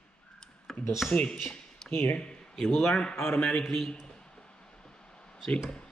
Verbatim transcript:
the switch here, it will alarm automatically. See,